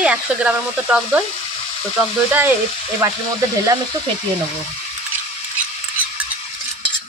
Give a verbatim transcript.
একশো গ্রামের মতো টক দই। তো টক দইটা এই বাটির মধ্যে ঢেলে আমি একটু ফেটিয়ে নেবো।